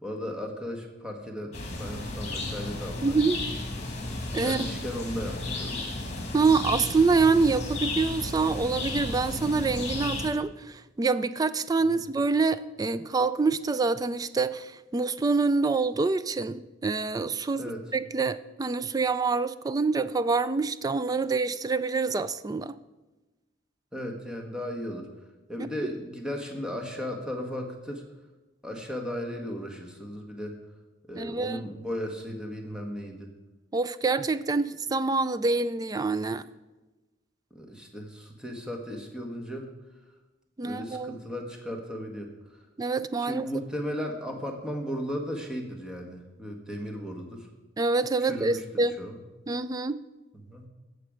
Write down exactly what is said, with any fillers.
Bu arada arkadaş parkeden fayanstan vesaire de almış. Evet. Onu da yapmış. Ha, aslında yani yapabiliyorsa olabilir. Ben sana rengini atarım. Ya birkaç tanesi böyle e, kalkmıştı zaten işte musluğun önünde olduğu için e, su Evet. sürekli hani suya maruz kalınca kabarmıştı. Onları değiştirebiliriz aslında. Evet yani daha iyi olur. Ya bir de gider şimdi aşağı tarafa akıtır. Aşağı daireyle uğraşırsınız. Bir de e, Evet. onun boyasıydı bilmem neydi. Of, gerçekten hiç zamanı değildi yani. İşte su tesisatı eski olunca böyle Evet. sıkıntılar çıkartabiliyor. Evet, Ki maalesef. muhtemelen apartman boruları da şeydir yani. Böyle demir borudur. Evet evet, Çürümüştür eski. çoğu. Hı hı. Hı hı.